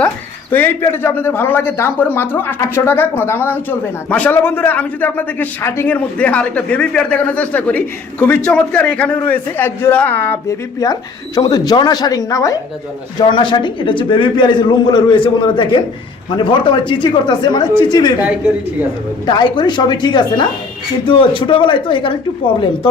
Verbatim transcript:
তো এই পেয়ারটা যদি আপনাদের ভালো লাগে দাম পড়ে মাত্র আটশো টাকা, কোনো দামাদামি চলবে না। মাশাআল্লাহ বন্ধুরা, আমি যদি আপনাদেরকে শার্টিং এর মধ্যে আর একটা বেবি পেয়ার দেখানোর চেষ্টা করি, খুবই চমৎকার। এখানে রয়েছে এক জোড়া বেবি পেয়ার, সম্ভবত ঝর্ণা শার্টিং না ভাই, ঝর্ণা শার্টিং। এটা হচ্ছে বেবি পেয়ার, এই যে লুমগুলো রয়েছে বন্ধুরা দেখেন, মানে বর্তমানে চিচি করতেছে, মানে চিচি বেবি টাই করি, ঠিক আছে টাই করি সবই ঠিক আছে না, কিন্তু ছোটবেলায় তো এখানে একটু প্রবলেম।